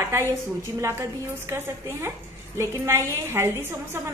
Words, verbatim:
आटा या सूजी मिलाकर भी यूज कर सकते हैं, लेकिन मैं ये हेल्दी समोसा